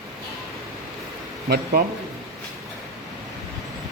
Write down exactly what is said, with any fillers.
mud pump.